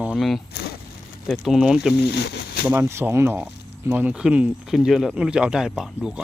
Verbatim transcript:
หน่อหนึ่งแต่ตรงโน้นจะมีอีกประมาณสองหน่อหน่อนึงขึ้นขึ้นเยอะแล้วไม่รู้จะเอาได้เปล่าดูก่อน